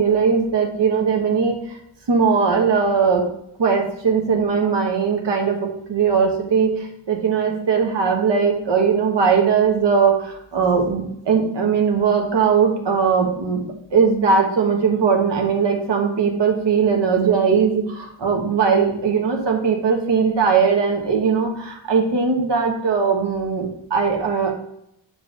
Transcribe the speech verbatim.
Realize that you know there are many small uh, questions in my mind, kind of a curiosity that you know I still have, like uh, you know why does uh, uh, and I mean workout uh, is that so much important? I mean, like some people feel energized uh, while you know some people feel tired, and you know I think that um, I uh,